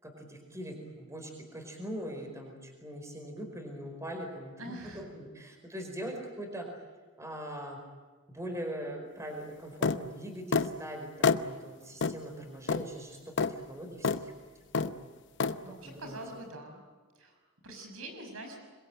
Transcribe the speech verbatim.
как этих килек бочки качнуло, и там чуть ли не все не выпали, не упали, там, и тому подобное. Ну, то есть сделать какой-то а, более правильный, комфортный двигатель, ставить там вот, система торможения, сейчас же столько технологий всяких. Вообще, казалось бы, да. Про сиденье, знаете,